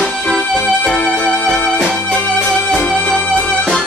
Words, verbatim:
(no speech)